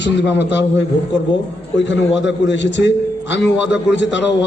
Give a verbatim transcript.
আমরা তার হয়ে ভোট করব, ওইখানে ওয়াদা করে এসেছি, আমি ওয়াদা করেছি, তারাও